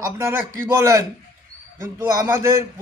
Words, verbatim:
আপনারা কি বলেন, কিন্তু আমাদের